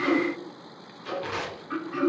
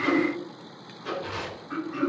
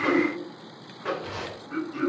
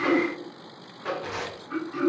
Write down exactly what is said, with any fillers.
(no speech)